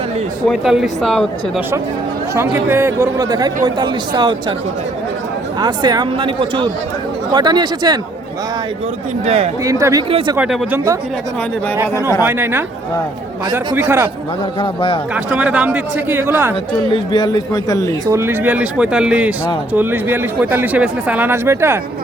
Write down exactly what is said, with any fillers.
পঁয়তাল্লিশ চা হচ্ছে দর্শক। সংক্ষেপে গরুগুলো দেখাই, পঁয়তাল্লিশ চা হচ্ছে আর কোথায় আছে। আমদানি প্রচুর। কয়টা নিয়ে এসেছেন ভাই? গরু তিনটা। তিনটা বিক্রি হয়েছে কয়টা পর্যন্ত? এখনো হয় নাই না? বাজার খুবই খারাপ। বাজার খারাপ ভাইয়া। কাস্টমারে দাম দিচ্ছে কি এগুলা? চল্লিশ বিয়াল্লিশ পঁয়তাল্লিশ। চল্লিশ বিয়াল্লিশ পঁয়তাল্লিশ। চল্লিশ বিয়াল্লিশ পঁয়তাল্লিশে বেচলে চালান আসবে এটা?